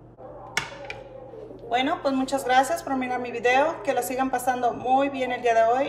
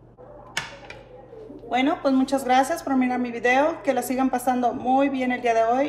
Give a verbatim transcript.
Bueno, pues muchas gracias por mirar mi video, que la sigan pasando muy bien el día de hoy.